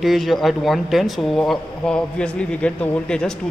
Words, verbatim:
voltage at one ten, so obviously we get the voltage as two